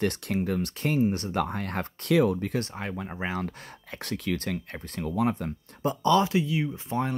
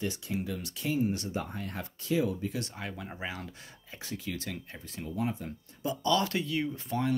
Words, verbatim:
this kingdom's kings that I have killed because I went around executing every single one of them. But after you finally